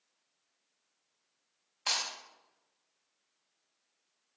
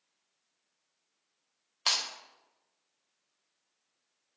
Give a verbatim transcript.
(no speech)